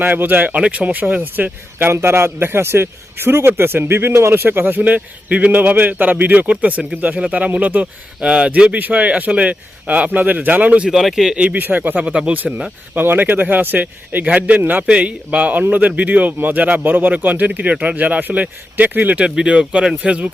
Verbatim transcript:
নাই বোঝায় অনেক সমস্যা হয়ে যাচ্ছে, কারণ তারা দেখা যাচ্ছে শুরু করতেছেন বিভিন্ন মানুষের কথা শুনে বিভিন্নভাবে তারা ভিডিও করতেছেন, কিন্তু আসলে তারা মূলত যে বিষয়ে আসলে আপনাদের জানানো উচিত অনেকে এই বিষয়ে কথাবার্তা বলছেন না, বা অনেকে দেখা যাচ্ছে এই গাইডলাইন না পেয়েই বা অন্যদের ভিডিও, যারা বড় বড় কন্টেন্ট ক্রিয়েটর যারা আসলে টেক রিলেটেড ভিডিও করেন ফেসবুক